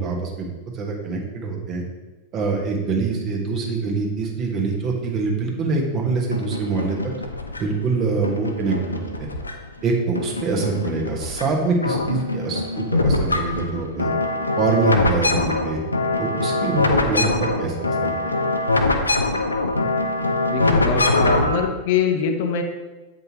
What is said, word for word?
आपस में बहुत ज़्यादा कनेक्टेड होते हैं। अ, एक गली से दूसरी गली, तीसरी गली, चौथी गली, बिल्कुल एक मोहल्ले से दूसरे मोहल्ले तक बिल्कुल अ, वो कनेक्टेड होते हैं। एक तो उस पे असर पड़ेगा, साथ में किस चीज़ के अस ऊपर असर पड़ेगा, जो अपना फार्मर है वहाँ पे, तो उसके ऊपर लाइफ का कैसे असर पड़ेगा? देखिए, अ, फार्मर के लिए तो मैं